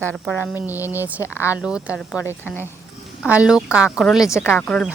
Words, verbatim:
তারপর আমি নিয়ে নিয়েছি আলু, তারপর এখানে আলু কাঁকরোল, এই যে কাঁকরোল